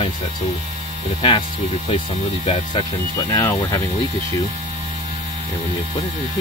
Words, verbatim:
Set. So in the past we've replaced some really bad sections, but now we're having a leak issue. Here, when you put it in here,